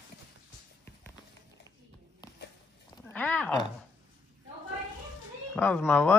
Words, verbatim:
Ow! That was my leg.